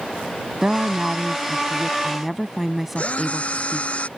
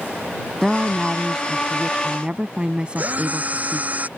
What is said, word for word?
There are matters of which I never find myself able to speak.